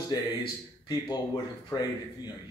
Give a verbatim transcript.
days, people would have prayed, you know,